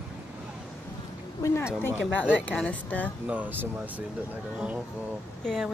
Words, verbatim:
We're not thinking about, about that kind of stuff. No, somebody said it looked like a long fall. Yeah.